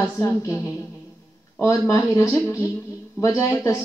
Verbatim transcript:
तासीम के हैं और माह रजब की बजाय